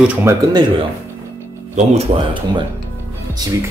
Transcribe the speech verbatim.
정말 끝내줘요. 너무 좋아요. 정말 집이